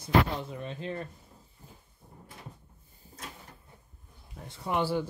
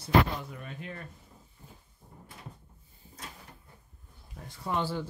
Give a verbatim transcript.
This closet right here. Nice closet.